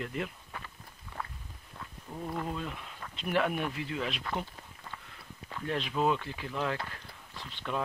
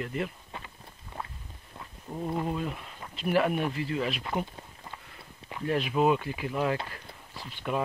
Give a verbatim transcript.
دير ونتمنى ان الفيديو يعجبكم. الا عجبو كليكي لايك سبسكرايب.